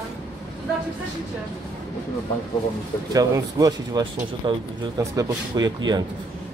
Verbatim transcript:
To znaczy przeszycie. Chciałbym zgłosić właśnie, że, to, że ten sklep oszukuje klientów.